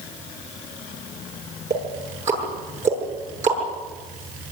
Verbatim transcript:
(no speech)